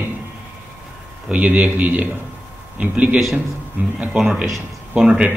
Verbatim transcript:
तो ये देख लीजिएगा इम्प्लीकेशंस, कॉनोटेशंस, कॉनोटेट